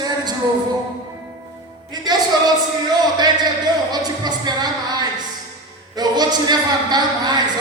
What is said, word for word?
série de louvor. E Deus falou assim: ô, Obed-Edom, eu vou te prosperar mais, eu vou te levantar mais.